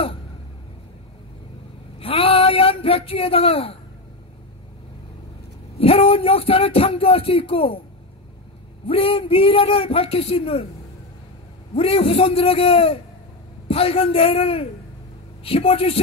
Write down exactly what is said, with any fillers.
하얀 백지에다가 새로운 역사를 창조할 수 있고 우리의 미래를 밝힐 수 있는 우리 후손들에게 밝은 내일을 심어줄 수